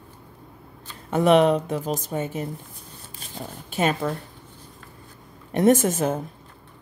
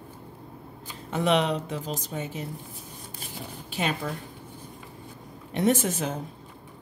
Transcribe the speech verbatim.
I love the Volkswagen uh, camper. And this is a